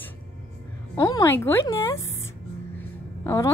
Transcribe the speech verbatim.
Oh my goodness. Oh, don't